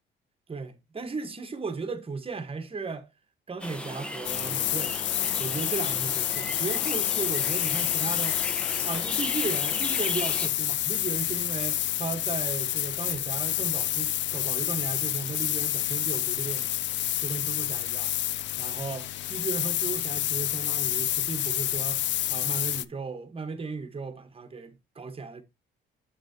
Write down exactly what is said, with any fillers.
对，但是其实我觉得主线还是钢铁侠和美队，我觉得这两个是主线。因为后续我觉得你看其他的啊，就绿巨人，绿巨人比较特殊嘛。绿巨人是因为他在这个钢铁侠更早期早早于钢铁侠之前，他绿巨人本身就有独立电影，就跟蜘蛛侠一样。然后绿巨人和蜘蛛侠其实相当于是并不是说啊漫威宇宙、漫威电影宇宙把它给搞起来